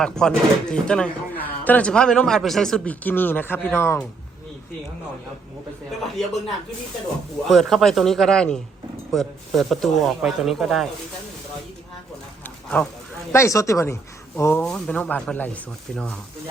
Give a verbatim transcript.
พักผ่อนเต็มที่เจ้าหน่อยเจ้าหน่อยจะพาไปน้องอาจไปใส่ชุดบิกินี่นะครับพี่น้องนี่ที่ข้างนอกครับหมูไปเซลล์เดี๋ยวเบิ้งน้ำขึ้นที่กระโดดหัวเปิดเข้าไปตรงนี้ก็ได้นี่เปิดเปิดประตูออกไปตรงนี้ก็ได้เอาไล่สดติบ่นี่โอ้เป็นน้องบาทเป็นไล่สดพี่น้อง